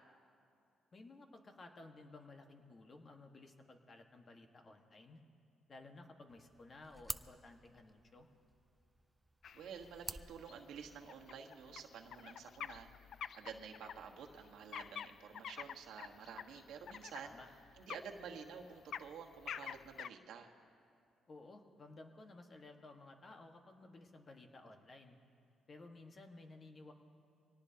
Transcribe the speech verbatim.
May mga pagkakataon din bang malaking tulong ang mabilis na pagkalat ng balita online? Lalo na kapag may sakuna o importanteng anunsyo? Well, malaking tulong ang bilis ng online news sa panahon ng sakuna. Agad na ipapaabot ang mahalagang impormasyon sa marami. Pero minsan, hindi agad malinaw kung totoo ang kumakalat na balita. Oo, ramdam ko na mas alerto ang mga tao kapag mabilis ang balita online. Pero minsan may naniniwa